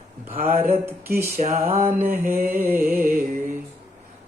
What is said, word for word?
भारत की शान है,